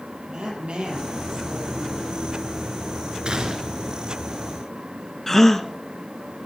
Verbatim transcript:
That man.